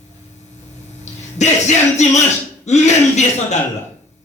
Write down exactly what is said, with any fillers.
Deuxième dimanche, même vieux sandal là.